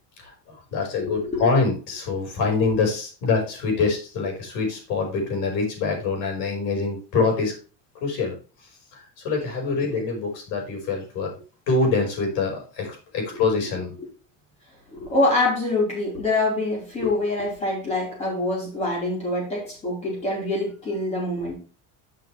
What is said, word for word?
That's a good point. So finding this that sweetest like a sweet spot between the rich background and the engaging plot is crucial. So like have you read any books that you felt were too dense with the ex- exposition? Oh, absolutely. There have been a few where I felt like I was wading through a textbook. It can really kill the moment.